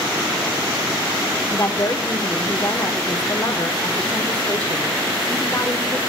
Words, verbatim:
That very evening, he ran out against the lover at the central station. He decided to